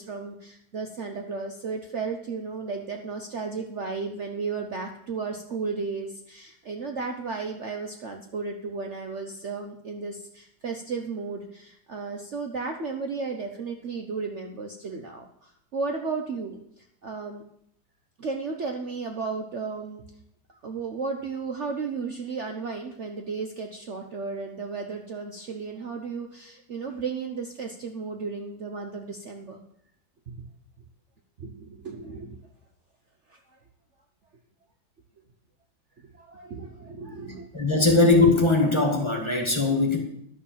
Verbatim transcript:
from the Santa Claus. So it felt, you know, like that nostalgic vibe when we were back to our school days. You know, that vibe I was transported to when I was um, in this festive mood. Uh, so that memory I definitely do remember still now. What about you? Um, can you tell me about um, wh- what do you, how do you usually unwind when the days get shorter and the weather turns chilly, and how do you, you know, bring in this festive mood during the month of December? That's a very good point to talk about, right? So we could